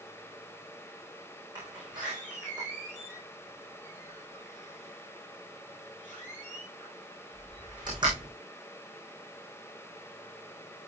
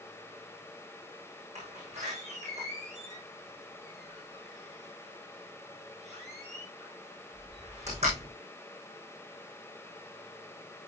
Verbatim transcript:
(no speech)